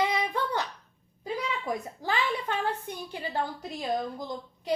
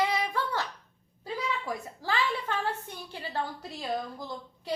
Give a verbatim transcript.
É, vamos lá. Primeira coisa, lá ele fala assim que ele dá um triângulo, que